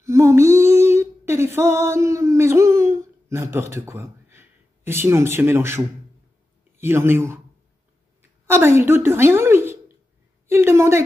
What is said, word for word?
Mamie, téléphone, maison, n'importe quoi. Et sinon, monsieur Mélenchon, il en est où? Ah ben, il doute de rien, lui. Il demandait